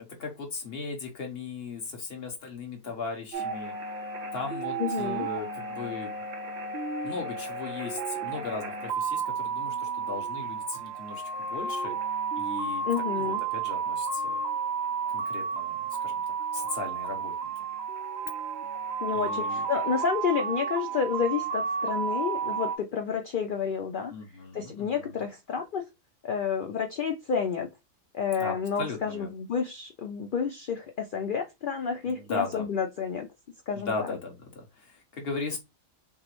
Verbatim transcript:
Это как вот с медиками, со всеми остальными товарищами. Там вот, Мгм. э, как бы много чего есть, много разных профессий есть, которые думаю, что что должны люди ценить немножечко больше. И к таким вот, Мгм. опять же, относятся конкретно, скажем так, социальные работники. Не очень. И Но на самом деле, мне кажется, зависит от страны. Вот ты про врачей говорил, да? То Мгм, есть в мгм. некоторых странах, э, врачей ценят, э, но, Абсолютно скажем, в верно. быш в бывших СНГ странах их не Да-да. особенно ценят, с скажем так. Да-да-да-да-да. Как говорис